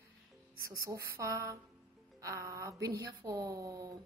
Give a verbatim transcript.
So so far uh, I've been here for